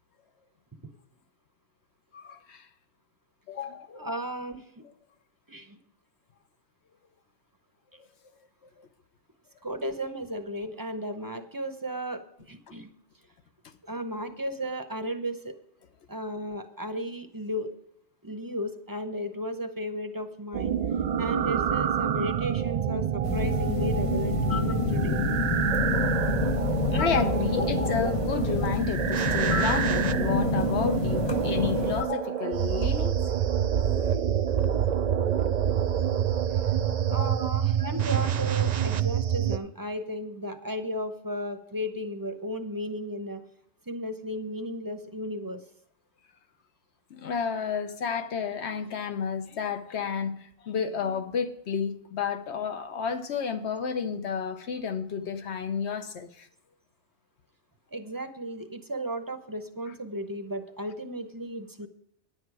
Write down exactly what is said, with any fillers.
Uh, Scotism is a great, and uh, Marcus, uh, uh, Marcus uh, Aurelius, uh, Aurelius, and it was a favorite of mine. And this is uh, meditations are surprisingly relevant even today. I agree, it's a good reminder to stay grounded. What about you? Any philosophical leanings? Uh, I'm drawn to existentialism. I think the idea of uh, creating your own meaning in a seamlessly meaningless universe. Uh, Satyr and Camus that can be a bit bleak, but al- also empowering the freedom to define yourself. Exactly, it's a lot of responsibility, but ultimately it's